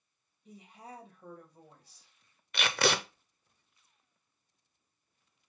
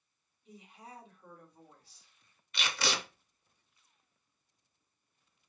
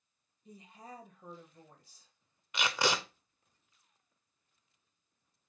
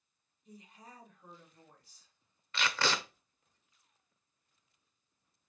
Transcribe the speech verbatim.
He had heard a voice.